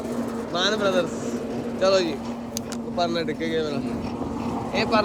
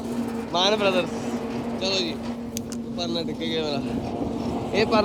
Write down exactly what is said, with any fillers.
ਮਾਨ brothers. ਚਲੋ ਜੀ, ਪਰਨਾ ਡਿੱਗ ਗਿਆ ਮੇਰਾ। ਇਹ